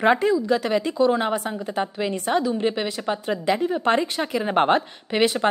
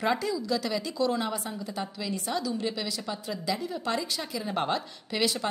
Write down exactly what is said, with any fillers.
රටේ උද්ගතව ඇති කොරෝනා වසංගත තත්ත්වය නිසා දුම්රිය ප්‍රවේශ පත්‍ර දැඩිව පරීක්ෂා කරන බවත් ප්‍රවේශ